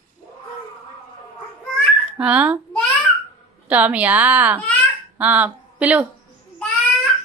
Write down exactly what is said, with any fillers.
టామియా పిలు